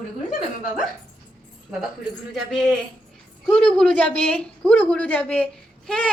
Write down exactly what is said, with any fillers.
ঘুরু ঘুরু যাবে আমার বাবা, বাবা ঘুরু ঘুরু যাবে, ঘুরু ঘুরু যাবে, ঘুরু ঘুরু যাবে। হ্যাঁ